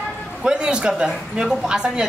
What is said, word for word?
कोई नहीं यूज़ करता है, मेरे को आसानी